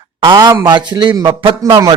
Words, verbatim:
આ માછલી મફતમાં મળે